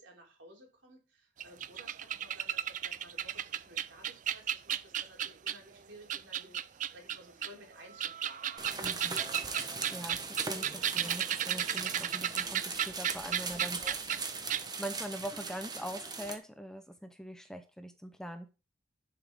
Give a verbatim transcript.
er nach Hause kommt. Ähm, oder kann es auch sein, dass er vielleicht mal eine Woche zwischendurch gar nicht da ist. Das macht es dann natürlich unheimlich schwierig, ihn dann, sag ich mal, so voll mit einzuplanen. Ja, das kann ich verstehen. Das ist dann natürlich auch ein bisschen komplizierter, vor allem wenn er dann manchmal eine Woche ganz ausfällt. Das ist natürlich schlecht für dich zum Planen.